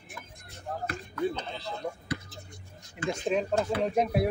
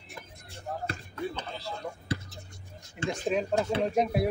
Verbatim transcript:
Industrial para sunod dyan kayo.